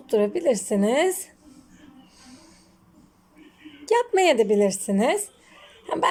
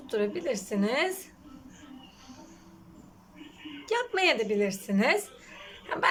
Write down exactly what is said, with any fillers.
Durabilirsiniz. Yapmaya da bilirsiniz.